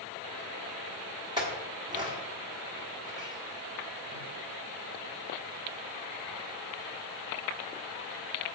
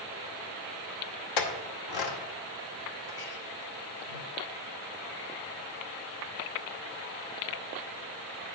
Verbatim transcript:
(no speech)